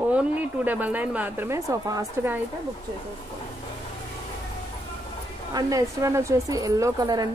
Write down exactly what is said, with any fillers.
Only two double nine మాత్రమే. So ఫాస్ట్గా అయితే బుక్ చేసేసుకోండి. అండ్ నెక్స్ట్ వన్ వచ్చేసి ఎల్లో కలర్ అండి.